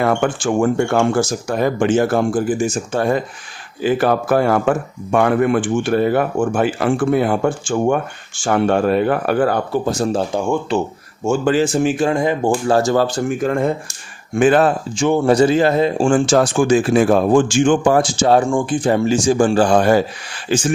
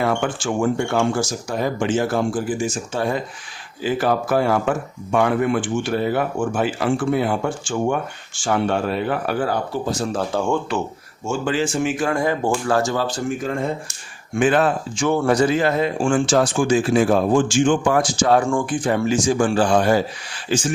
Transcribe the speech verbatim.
यहाँ पर चौवन पे काम कर सकता है, बढ़िया काम करके दे सकता है। एक आपका यहाँ पर बानवे मजबूत रहेगा और भाई अंक में यहाँ पर चौवा शानदार रहेगा अगर आपको पसंद आता हो तो। बहुत बढ़िया समीकरण है, बहुत लाजवाब समीकरण है। मेरा जो नज़रिया है उनचास को देखने का वो जीरो पाँच चार नौ की फैमिली से बन रहा है, इसलिए